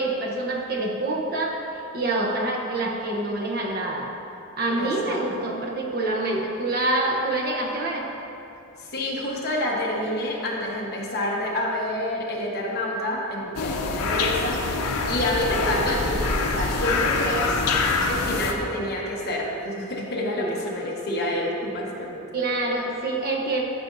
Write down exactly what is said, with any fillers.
personas que les gustan y a otras a las que no les agrada. A mí me gustó particularmente. ¿Tú la, tú la llegaste a ver? Sí, justo la terminé antes de empezar a ver El Eternauta en y a mí me encantó. Así que al final tenía que ser. Era lo que se merecía él, básicamente. Claro, sí, es que